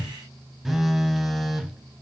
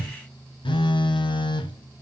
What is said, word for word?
(no speech)